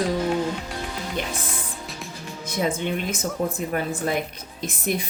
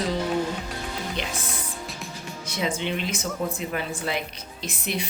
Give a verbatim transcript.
So yes, she has been really supportive and is like a safe